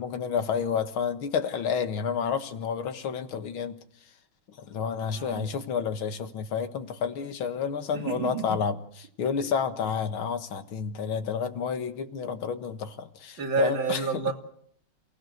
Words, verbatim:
ممكن نرجع في اي وقت. فدي كانت قلقاني، انا ما اعرفش ان هو بيروح الشغل امتى وبيجي امتى. اللي هو انا شو هيشوفني ولا مش هيشوفني، فهي كنت اخليه شغال مثلا واقول له اطلع العب، يقول لي ساعه وتعالى اقعد ساعتين ثلاثه لغايه ما هو يجي يجيبني يروح ضربني ومدخل. لا ف... اله الا الله.